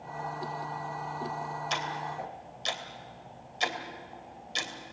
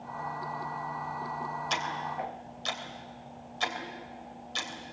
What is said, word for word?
(no speech)